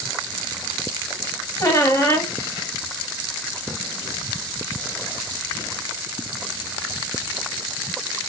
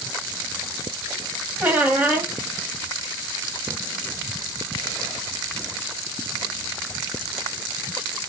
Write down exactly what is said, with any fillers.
(no speech)